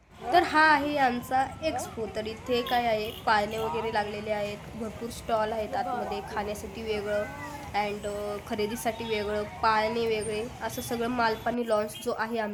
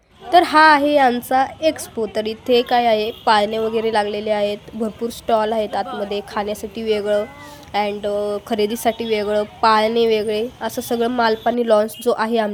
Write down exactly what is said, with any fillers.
तर हा आहे आमचा एक्सपो. तर इथे काय आहे, पाळणे वगैरे लागलेले आहेत, भरपूर स्टॉल आहेत आतमध्ये, खाण्यासाठी वेगळं अँड खरेदीसाठी वेगळं, पाळणे वेगळे, असं सगळं मालपानी लॉन्स जो आहे आम